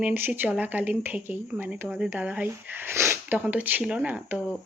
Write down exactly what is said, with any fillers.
pregnancy চলাকালীন থেকেই, মানে তোমাদের দাদাভাই তখন তো ছিল না, তো